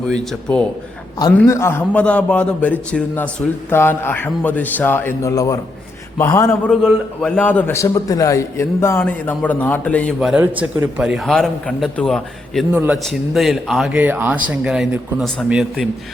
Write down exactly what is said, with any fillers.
സംഭവിച്ചപ്പോൾ അന്ന് അഹമ്മദാബാദ് ഭരിച്ചിരുന്ന സുൽത്താൻ അഹമ്മദ് ഷാ എന്നുള്ളവർ മഹാനവറുകൾ വല്ലാതെ വിഷമത്തിലായി. എന്താണ് നമ്മുടെ നാട്ടിലെ ഈ വരൾച്ചയ്ക്കൊരു പരിഹാരം കണ്ടെത്തുക എന്നുള്ള ചിന്തയിൽ ആകെ ആശങ്കരായി നിൽക്കുന്ന സമയത്ത്